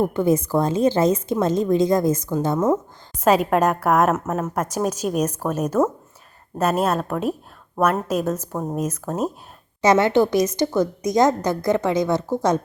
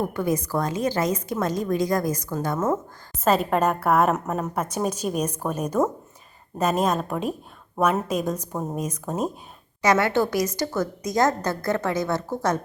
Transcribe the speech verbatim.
ఉప్పు వేసుకోవాలి. రైస్కి మళ్ళీ విడిగా వేసుకుందాము. సరిపడా కారం, మనం పచ్చిమిర్చి వేసుకోలేదు. ధనియాల పొడి వన్ టేబుల్ స్పూన్ వేసుకొని టమాటో పేస్ట్ కొద్దిగా దగ్గర పడే వరకు కలుపు